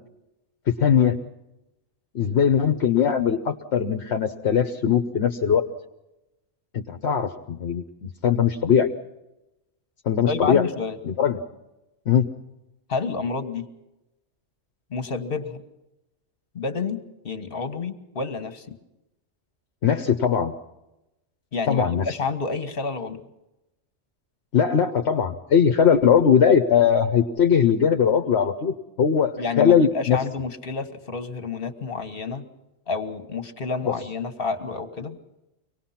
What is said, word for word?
في ثانيه؟ ازاي ممكن يعمل اكتر من خمسة آلاف سلوك في نفس الوقت؟ انت هتعرف ان الانسان ده مش طبيعي، الانسان ده مش طيب عندي طبيعي سؤال، لدرجه. مم. هل الأمراض دي مسببها بدني يعني عضوي ولا نفسي؟ نفسي طبعا، يعني ما طبعا يبقاش نفسي. عنده أي خلل عضوي. لا لا طبعا، اي خلل عضوي ده يبقى هيتجه للجانب العضوي على طول، هو يعني ما خلل بيبقاش عنده نفسي. مشكلة في إفراز هرمونات معينة أو مشكلة بص، معينة في عقله أو كده.